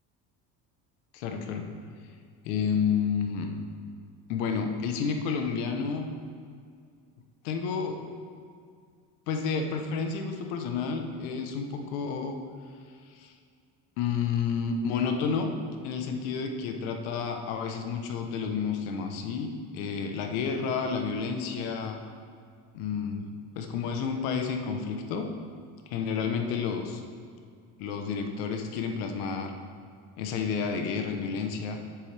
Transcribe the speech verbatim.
Claro, claro. Em, bueno, el cine colombiano, tengo, pues de preferencia y gusto personal, es un poco mm, monótono en el sentido de que trata a veces mucho de los mismos temas, ¿sí? Eh, la guerra, la violencia, mm, pues como es un país en conflicto, generalmente los, los directores quieren plasmar esa idea de guerra y violencia.